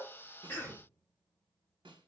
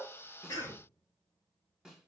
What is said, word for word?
(no speech)